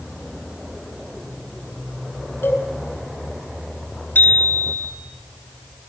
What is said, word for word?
(no speech)